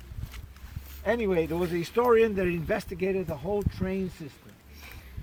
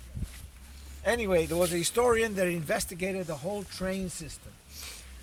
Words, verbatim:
Anyway, there was a historian that investigated the whole train system.